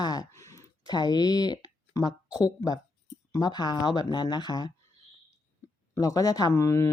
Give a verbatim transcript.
ใช้มาคลุกแบบมะพร้าวแบบนั้นนะคะเราก็จะทำ